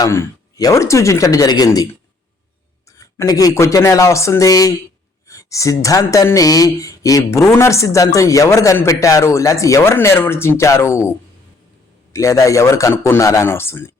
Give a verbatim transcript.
ఎవరు సూచించడం జరిగింది? మనకి క్వశ్చన్ ఎలా వస్తుంది? సిద్ధాంతాన్ని ఈ బ్రూనర్ సిద్ధాంతం ఎవరు కనిపెట్టారు, లేకపోతే ఎవరు నిర్వచించారు, లేదా ఎవరు కనుక్కున్నారా అని వస్తుంది.